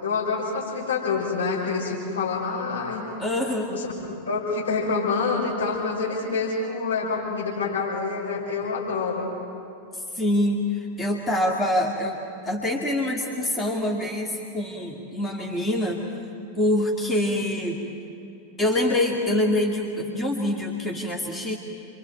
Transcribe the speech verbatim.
Eu adoro os facilitadores, né? Que eles ficam falando, ai, Aham. você fica reclamando e tal, mas eles mesmos levam a comida pra galera. Eu adoro. Sim, eu tava, eu até entrei numa discussão uma vez com uma menina, porque eu lembrei, eu lembrei de, de um vídeo que eu tinha assistido